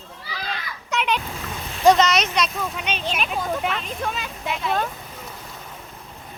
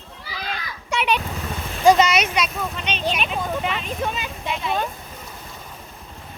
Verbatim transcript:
তো গাইস দেখো ওখানে দেখো